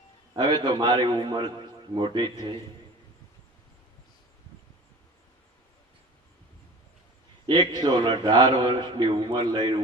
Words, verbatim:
હવે તો મારી ઉંમર મોટી થઈ, એકસો ને અઢાર વર્ષની ઉંમર લઈને